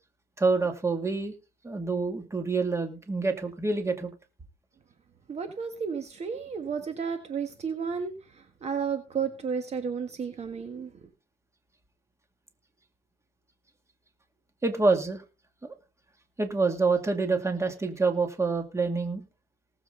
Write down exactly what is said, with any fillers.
third of a way, uh, though, to real uh, get hooked, really get hooked. What was the mystery? Was it a twisty one? I love a good twist I don't see coming. It was, uh, it was. The author did a fantastic job of uh, planning